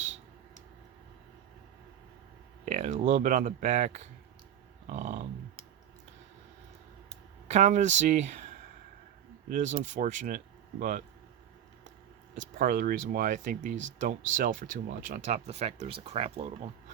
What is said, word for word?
Yeah, a little bit on the back. Um, common to see. It is unfortunate, but it's part of the reason why I think these don't sell for too much, on top of the fact there's a crap load of them.